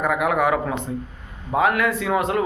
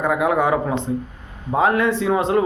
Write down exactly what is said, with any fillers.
రకరకాల ఆరోపణలు వస్తాయి. బాలినేని శ్రీనివాసులు